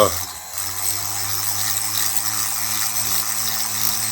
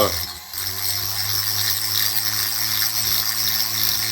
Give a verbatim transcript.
Oh.